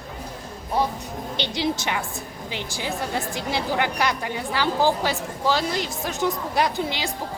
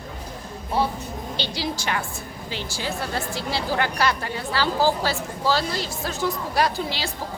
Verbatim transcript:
от един час вече, за да стигне до ръката. Не знам колко е спокойно и всъщност когато не е спокойно,